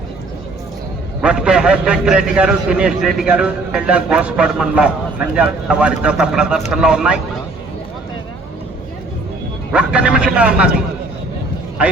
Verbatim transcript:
వట్కే హర్షక్ రెడ్డి గారు, దినేష్ రెడ్డి గారు గోస్పాడు మండలం నంద్యాల వారి జత ప్రదర్శనలో ఉన్నాయి. ఒక్క నిమిషమే ఉన్నది.